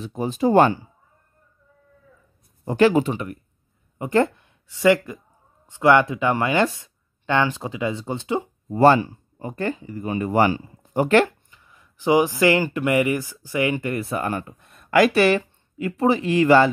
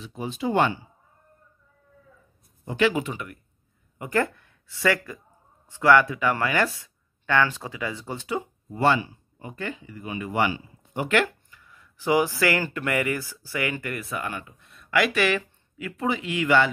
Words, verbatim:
is equals to one. Okay, గుర్తుంటది. Okay, sec square theta minus tan square theta is equals to one. Okay, ఇదిగోండి one. Okay, so Saint Mary's, Saint Teresa అన్నట్టు. అయితే ఇప్పుడు ఈ value